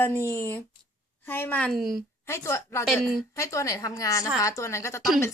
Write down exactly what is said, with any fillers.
กรณีให้มันให้ตัวเราจะให้ตัวไหนทำงานนะคะตัวนั้นก็จะต้องเป็น